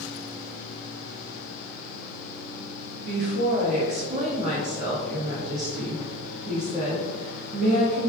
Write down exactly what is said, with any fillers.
Before I explain myself, Your Majesty, he said, may I